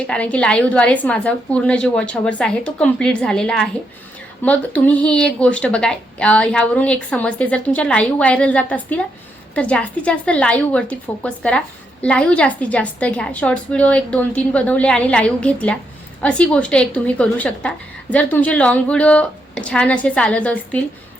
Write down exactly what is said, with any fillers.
कारण की लाईव्हद्वारेच माझा पूर्ण जो वॉच अवर्स आहे तो कंप्लीट झालेला आहे. मग तुम्ही ही एक गोष्ट बघा, ह्यावरून एक समजते, जर तुमच्या लाईव्ह व्हायरल जात असतील तर जास्तीत जास्त लाईव्हवरती फोकस करा. लाईव्ह जास्तीत जास्त घ्या. शॉर्ट्स व्हिडिओ एक दोन तीन बनवले आणि लाईव्ह घेतल्या, अशी गोष्ट एक तुम्ही करू शकता. जर तुमचे लॉंग व्हिडिओ छान असे चालत असतील